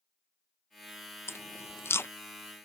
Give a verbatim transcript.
(no speech)